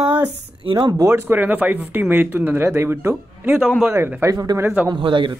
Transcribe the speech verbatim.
ಏನೋ board score ಏನೋ five fifty ಮೇಲೆ ಇತ್ತು ಅಂತಂದರೆ ದಯವಿಟ್ಟು ನೀವು ತೊಗೊಬೋದಾಗಿರುತ್ತೆ. ಫೈವ್ ಫಿಫ್ಟಿ ಮೇಲೆ ತೊಗೊಬೋದಾಗಿರುತ್ತೆ.